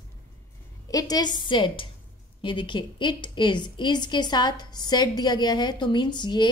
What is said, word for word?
it is said, ये देखिए it is, is के साथ सेड दिया गया है तो मीन्स ये